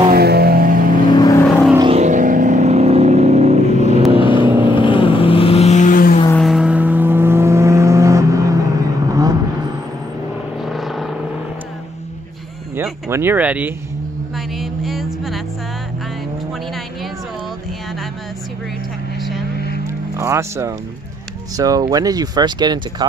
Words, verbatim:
Yep, when you're ready. My name is Vanessa. I'm twenty-nine years old and I'm a Subaru technician. Awesome. So when did you first get into cars?